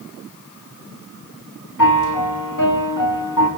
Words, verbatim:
(no speech)